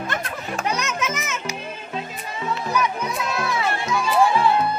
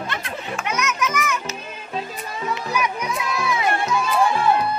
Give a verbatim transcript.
Dali, dali! Mag-vlog na siya!